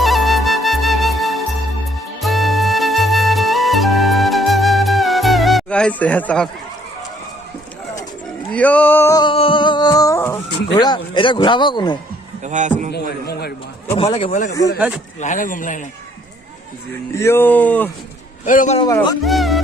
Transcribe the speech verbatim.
guys साहब यो घोड़ा এটা ঘোরাবা কোনে ভাই আসুন তো ভয় লাগে ভয় লাগে ভয় লাগে লাইনে ঘুম লাইনে ইয়ো এ রবা রবা